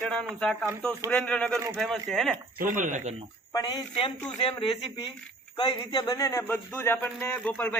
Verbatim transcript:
ચણાનું શાક આમ તો સુરેન્દ્રનગરનું ફેમસ છે હે ને? સુરેન્દ્રનગરનું. પણ એ સેમ ટુ સેમ રેસીપી કઈ રીતે બને ને બધું જ આપણને ગોપાલભાઈ